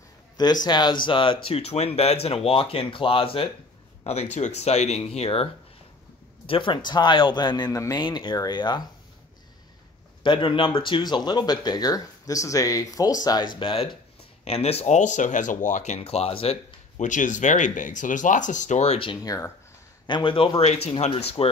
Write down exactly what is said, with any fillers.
This has uh, two twin beds and a walk-in closet. Nothing too exciting here. Different tile than in the main area. Bedroom number two is a little bit bigger. This is a full-size bed, and this also has a walk-in closet, which is very big. So there's lots of storage in here. And with over eighteen hundred square